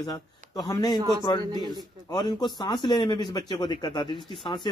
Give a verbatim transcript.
साथ, तो हमने इनको प्रोडक्ट दी और इनको सांस लेने में भी इस बच्चे को दिक्कत आती है, जिसकी सांसें